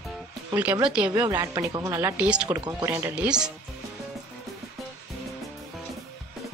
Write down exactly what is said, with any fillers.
உங்களுக்கு எவ்வளோ தேவையோ அவ்வளோ ஆட் பண்ணிக்கோங்க. நல்லா டேஸ்ட் கொடுக்கும் கொரியாண்டர் லீவ்ஸ்.